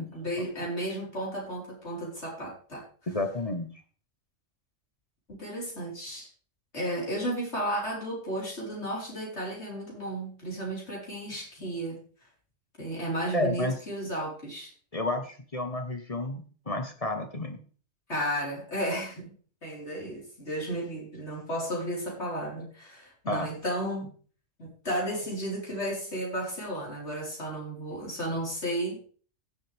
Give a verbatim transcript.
Bem, é mesmo ponta a ponta, ponta de sapato, tá. Exatamente. Interessante. É, eu já ouvi falar do oposto do norte da Itália, que é muito bom, principalmente para quem esquia. Tem- é mais É, bonito que mas os Alpes. eu acho que é uma região mais cara também. Cara, é, ainda é isso. Deus me livre, não posso ouvir essa palavra. Não, Ah, então tá decidido que vai ser Barcelona. Agora só não vou, só não sei